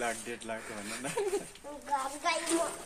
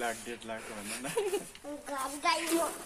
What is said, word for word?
लाट date लाट